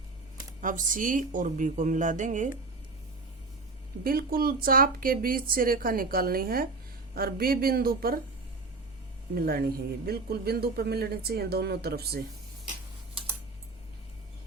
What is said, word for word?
अब सी और बी को मिला देंगे। बिल्कुल चाप के बीच से रेखा निकालनी है और बी बिंदु पर मिलानी है। ये बिल्कुल बिंदु पर मिलनी चाहिए दोनों तरफ से।